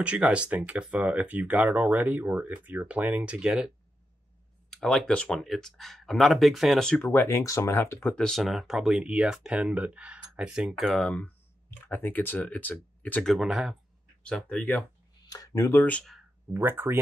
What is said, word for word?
what you guys think, if uh, if you've got it already or if you're planning to get it. I like this one. It's I'm not a big fan of super wet ink, so I'm gonna have to put this in a probably an E F pen, but I think um, I think it's a it's a it's a good one to have. So there you go, Noodler's Requiem.